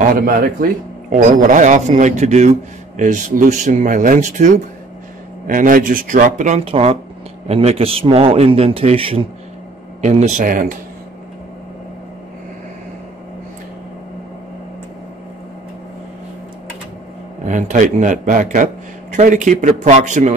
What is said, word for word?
automatically. Or what I often like to do is loosen my lens tube, and I just drop it on top and make a small indentation in the sand. And tighten that back up. Try to keep it approximately